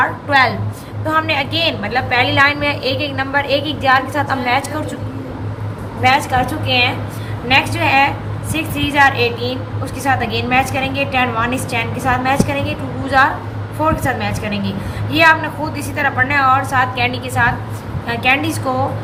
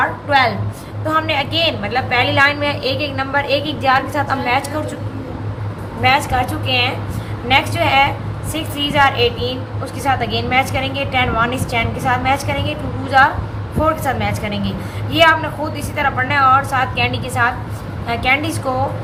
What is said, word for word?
और ट्वेल्व। तो हमने अगेन मतलब पहली लाइन में एक एक नंबर एक एक जार के साथ हम मैच कर चुके मैच कर चुके हैं। नेक्स्ट जो है सिक्स थ्री जार एटीन, उसके साथ अगेन मैच करेंगे। टेन वन इस टेन के साथ मैच करेंगे। टू टू जार फोर के साथ मैच करेंगे। ये आपने खुद इसी तरह पढ़ना है और साथ कैंडी के साथ कैंडीज़ को